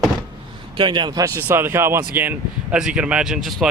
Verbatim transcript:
Going down the passenger side of the car once again, as you can imagine, just like